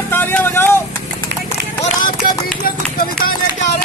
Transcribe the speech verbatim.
तालियां बजाओ और आपके बीच में कुछ कविताएं लेके आ रहे